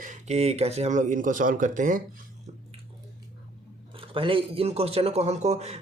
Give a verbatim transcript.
कि कैसे हम लोग इनको सॉल्व करते हैं। पहले इन क्वेश्चनों को हमको